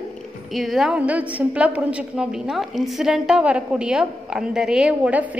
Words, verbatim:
இதுதான் வந்து சிம்பிளாக புரிஞ்சுக்கணும் அப்படின்னா இன்சிடெண்ட்டாக வரக்கூடிய அந்த ரேவோட